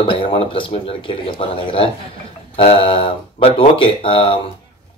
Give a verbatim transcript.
பயங்கரமான press meet கேள்வி கேட்பான்னு நினைக்கிறேன். But okay,